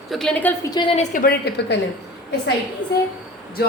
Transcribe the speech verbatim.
जो clinical features हैं इसके बड़े टिपिकल हैं, एसाइटीज़ है,